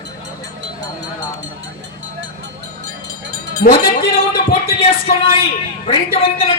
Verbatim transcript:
మొదటి రౌండ్ పూర్తి చేసుకున్నాయి. రెండు వందల